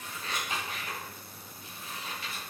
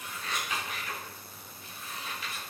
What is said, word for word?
(no speech)